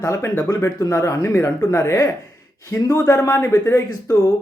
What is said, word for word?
తలపైన డబ్బులు పెడుతున్నారు అని మీరు అంటున్నారే, హిందూ ధర్మాన్ని వ్యతిరేకిస్తూ